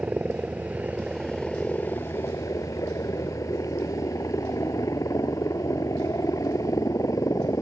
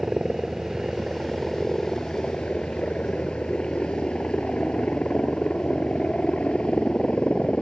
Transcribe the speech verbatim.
(no speech)